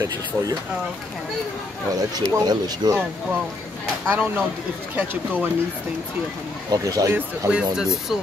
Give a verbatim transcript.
Pictures for you. Okay. Oh, that's it. Well, that looks good. Oh, well, I don't know if ketchup go in these things here. Honey. Okay, so where's, how you, how where's you the sauce?